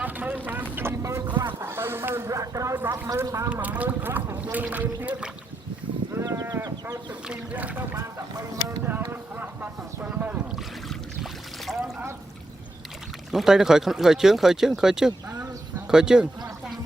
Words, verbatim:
มือมาตีมือคว้าไปมือระกรอยบอกมือมามามือคว้าผมมือมือเตี้ยเออเขาจะตีเรื่องต้องมาแต่มือมือเอาคว้ามาผมมือมือออนอัพน้องไตnó khởi khởi trướng khởi trướng khởi trướng khởi trướng